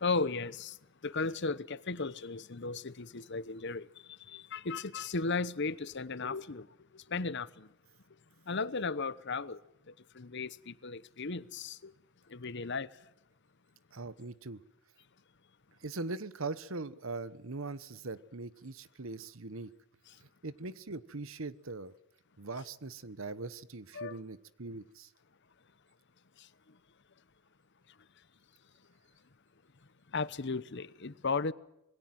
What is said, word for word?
Oh yes, the culture, the cafe culture is in those cities is legendary. It's such a civilized way to spend an afternoon. Spend an afternoon. I love that about travel, the different ways people experience everyday life. Oh, me too. It's a little cultural uh, nuances that make each place unique. It makes you appreciate the vastness and diversity of human experience. Absolutely, it broadens